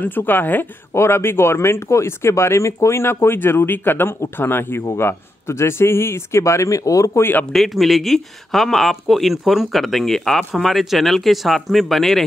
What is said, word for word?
बन चुका है और अभी गवर्नमेंट को इसके बारे में कोई ना कोई जरूरी कदम उठाना ही होगा। तो जैसे ही इसके बारे में और कोई अपडेट मिलेगी हम आपको इन्फॉर्म कर देंगे। आप हमारे चैनल के साथ में बने रहें।